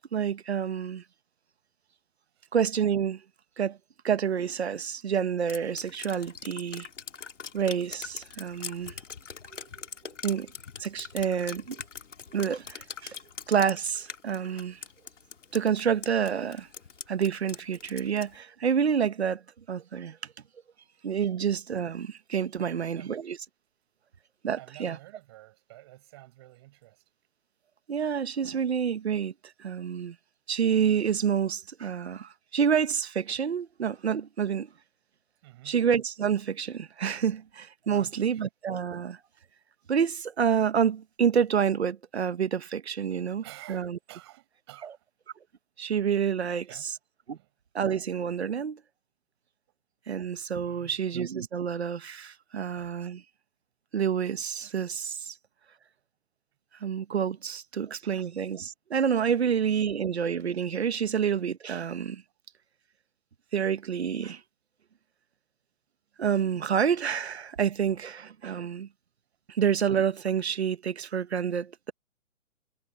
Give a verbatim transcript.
like um questioning cat- categories as gender, sexuality, race, um, mm, sex- uh, bleh, class, um, to construct a, a different future. Yeah, I really like that author. It just um, came to my mind when you said that. I've never Yeah, heard of her, but that sounds really interesting. yeah, she's really great. Um, she is most. Uh, she writes fiction. No, not not in. Hmm. She writes nonfiction mostly, but Nonfiction. uh, but it's uh, on, intertwined with a bit of fiction. You know, um, she really Okay. likes Alice in Wonderland, and so she Mm. uses a lot of uh, Lewis's um, quotes to explain things. I don't know. I really enjoy reading her. She's a little bit um, theoretically um, hard. I think um, there's a lot of things she takes for granted